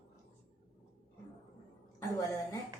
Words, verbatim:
അതുപോലെ തന്നെ